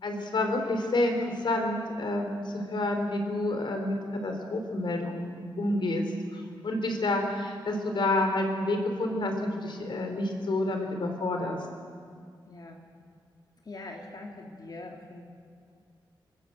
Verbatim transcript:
Also, es war wirklich sehr interessant, ähm, zu hören, wie du, ähm, mit Katastrophenmeldungen umgehst und dich da dass du da halt 'n Weg gefunden hast, wie du dich, äh, nicht so damit überforderst. Ja. Ja, ich danke dir auf jeden